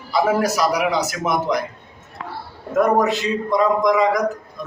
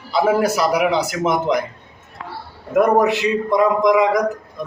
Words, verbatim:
अनन्यसाधारण असे महत्त्व आहे. दरवर्षी परंपरागत